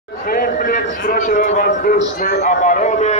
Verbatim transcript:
Komplex proszę was duszny, amarowy.